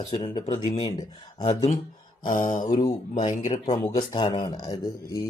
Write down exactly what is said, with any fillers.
അസുരൻ്റെ പ്രതിമയുണ്ട്. അതും ഒരു ഭയങ്കര പ്രമുഖ സ്ഥാനമാണ്. അതായത് ഈ